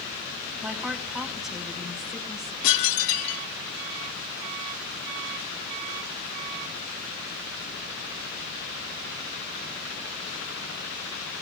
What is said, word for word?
My heart palpitated in sickness.